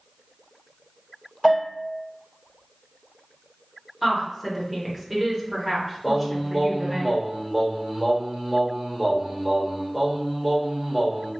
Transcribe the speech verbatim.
"Ah," said the phoenix, "it is, perhaps, fortunate Bum, for you that bum, I" bum, bum, bum, bum, bum, bum, bum, bum, bum.